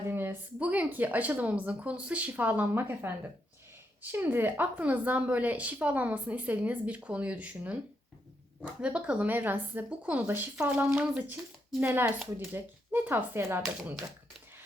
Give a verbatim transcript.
geldiniz. Bugünkü açılımımızın konusu şifalanmak efendim. Şimdi aklınızdan böyle şifalanmasını istediğiniz bir konuyu düşünün. Ve bakalım evren size bu konuda şifalanmanız için neler söyleyecek, ne tavsiyelerde bulunacak.